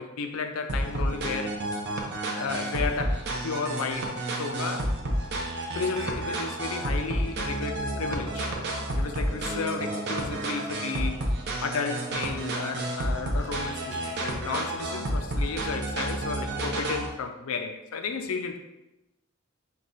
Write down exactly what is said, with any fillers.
people at that time probably wear uh, wear that pure white toga. Because it was, it was very highly privileged. It was like reserved exclusively to the adult age or uh, Roman citizens. Non-citizens or slaves or exiles were like forbidden from wearing it. So I think it's really